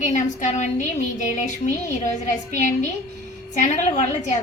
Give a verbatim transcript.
నమస్కారం అండి, మీ జయలక్ష్మి. ఈరోజు రెసిపీ అండి శనగల వడలు చేద్దాం.